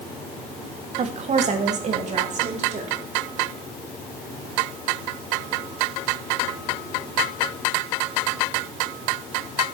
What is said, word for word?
Of course I was in a Draxter.